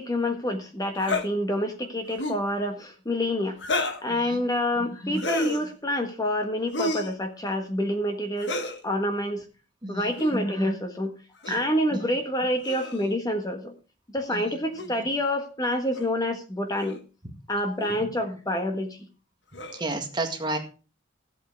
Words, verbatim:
human foods that have been domesticated for uh, millennia. And uh, people use plants for many purposes, such as building materials, ornaments, writing materials also, and in a great variety of medicines also. The scientific study of plants is known as botany, a branch of biology. Yes, that's right.